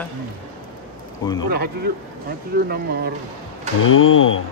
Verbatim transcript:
こういうの。これはちじゅう、はちじゅう何万ある。おお。